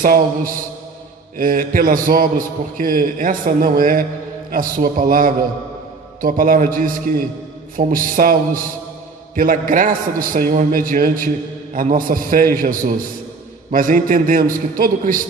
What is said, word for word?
salvos é, pelas obras, porque essa não é a sua palavra. Tua palavra diz que fomos salvos pela graça do Senhor mediante a nossa fé em Jesus. Mas entendemos que todo cristão